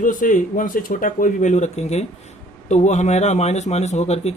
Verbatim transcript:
zero से one से छोटा कोई भी वैल्यू रखेंगे तो वो हमारा माइनस माइनस होकर के